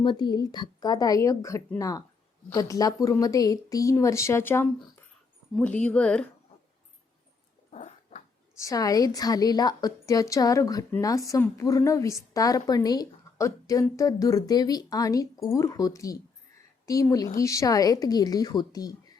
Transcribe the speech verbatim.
मधील धक्कादायक घटना. बदलापूरमध्ये तीन वर्षाच्या मुलीवर शाळेत झालेला अत्याचार घटना संपूर्ण विस्तारपणे अत्यंत दुर्दैवी आणि क्रूर होती. ती मुलगी शाळेत गेली होती.